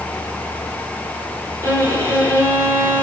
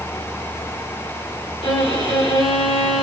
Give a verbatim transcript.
(no speech)